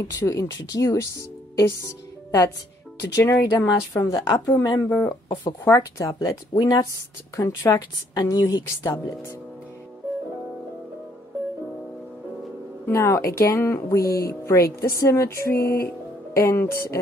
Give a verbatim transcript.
to introduce is that to generate a mass from the upper member of a quark doublet, we must contract a new Higgs doublet. Now again we break the symmetry and uh,